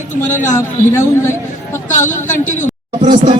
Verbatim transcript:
तुम्हाला हिरावून जाईल. फक्त अजून कंटिन्यू प्रस्ताव